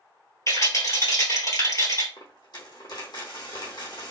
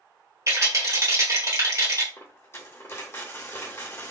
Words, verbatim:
(no speech)